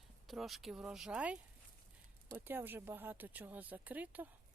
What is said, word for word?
трошки врожай. От я вже багато чого закрито.